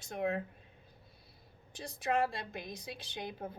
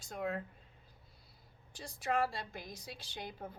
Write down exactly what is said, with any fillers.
or just draw the basic shape of